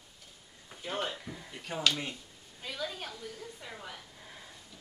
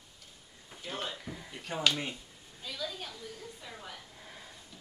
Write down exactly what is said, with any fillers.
Kill it. You're killing me. Are you letting it loose or what?